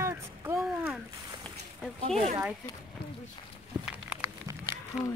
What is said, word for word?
Let's go on. Okay, okay guys.